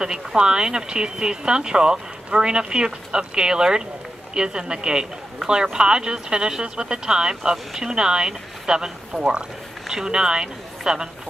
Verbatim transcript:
The decline of T C Central. Verena Fuchs of Gaylord is in the gate. Claire Podges finishes with a time of two nine seven four. two nine seven four.